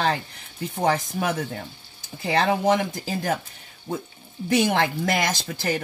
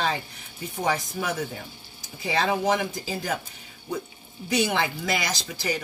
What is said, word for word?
before I smother them. Okay, I don't want them to end up with being like mashed potatoes.